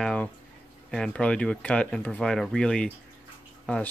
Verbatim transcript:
now and probably do a cut and provide a really uh,